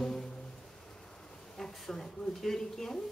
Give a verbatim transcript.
Excellent. We'll do it again.